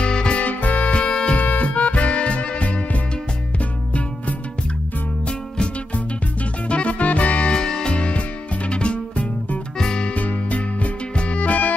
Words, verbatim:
(no speech)